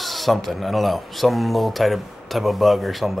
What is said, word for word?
something. I don't know. Some little type of, type of bug or something.